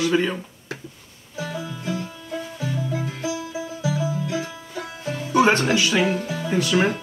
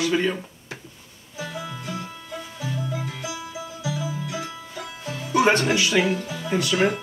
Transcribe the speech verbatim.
video. Ooh, that's an interesting instrument.